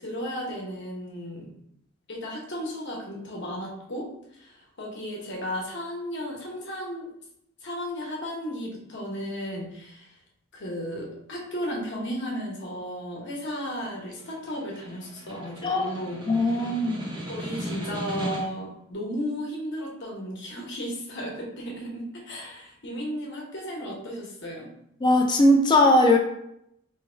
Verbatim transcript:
들어야 되는 일단 학점 수가 그 더 많았고 거기에 제가 사 학년 삼, 사, 삼 학년 하반기부터는 그 학교랑 병행하면서 회사를 스타트업을 다녔었어가지고 어, 거기 진짜 너무 힘들었던 기억이 있어요, 그때는. 유민님 학교 생활 어떠셨어요? 와, 진짜